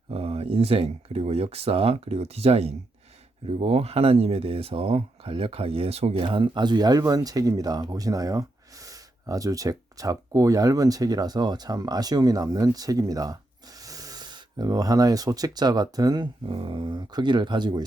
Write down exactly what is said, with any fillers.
어, 인생, 그리고 역사, 그리고 디자인, 그리고 하나님에 대해서 간략하게 소개한 아주 얇은 책입니다. 보시나요? 아주 작고 얇은 책이라서 참 아쉬움이 남는 책입니다. 하나의 소책자 같은 어, 크기를 가지고 있습니다.